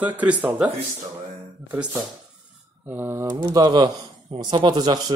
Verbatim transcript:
Кристалл, да? Кристалл, э. Кристалл. Бул дагы сапаты жакшы